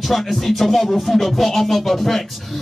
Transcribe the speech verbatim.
Trying to see tomorrow through the bottom of a Bex.